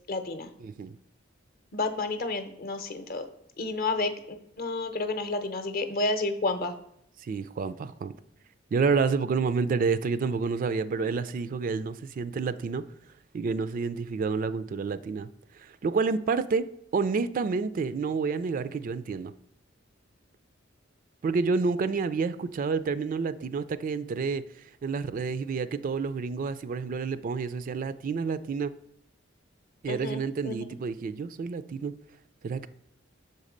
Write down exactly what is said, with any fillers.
latina. Ujú. Bad Bunny también, no siento. Y Noah Beck, no, creo que no es latino, así que voy a decir Juanpa. Sí, Juanpa, Juanpa. Yo la verdad hace poco nomás me enteré de esto, yo tampoco no sabía, pero él así dijo que él no se siente latino y que no se identifica con la cultura latina. Lo cual en parte, honestamente, no voy a negar que yo entiendo. Porque yo nunca ni había escuchado el término latino hasta que entré en las redes y veía que todos los gringos, así por ejemplo, le ponen eso, decían latina, latina. Y ahora Ujú, recién ujú. entendí, tipo dije, yo soy latino. ¿Será que?